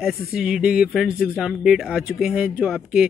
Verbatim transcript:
S S C G D के friends exam date आ चुके हैं, जो आपके